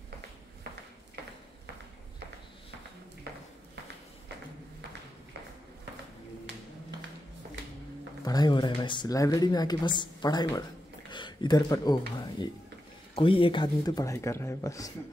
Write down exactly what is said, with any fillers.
पढ़ाई हो रहा है बस, लाइब्रेरी में आके बस पढ़ाई हो रहा है। इधर पर ओ भाई कोई एक आदमी तो पढ़ाई कर रहा है बस।